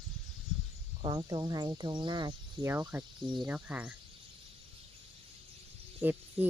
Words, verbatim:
ของทงไฮทงหน้าเขียวขจีเนาะค่ะเอฟซี